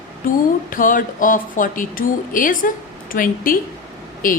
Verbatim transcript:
two third of forty-two is twenty-eight.